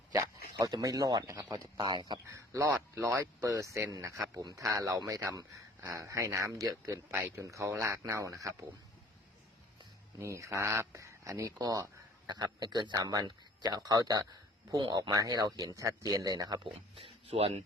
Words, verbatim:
จะเขาจะไม่รอดนะครับเขาจะตายครับรอดร้อยเปอร์เซ็นต์นะครับผมถ้าเราไม่ทำให้น้ำเยอะเกินไปจนเขารากเน่านะครับผมนี่ครับอันนี้ก็นะครับไม่เกินสามวันจะเขาจะพุ่งออกมาให้เราเห็นชัดเจนเลยนะครับผมส่วน